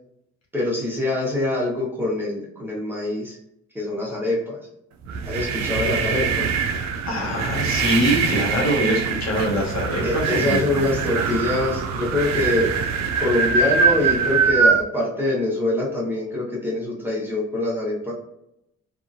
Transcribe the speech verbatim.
pero sí se hace algo con el, con el maíz, que son las arepas. ¿Has escuchado de las arepas? Ah, sí, claro, he escuchado de las arepas. E- Esas son las tortillas, yo creo que colombiano y creo que aparte de Venezuela también creo que tiene su tradición con las arepas.